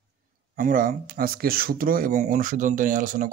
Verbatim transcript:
আমরা আজকে সূত্র এবং অনুশীলন নিয়ে আলোচনা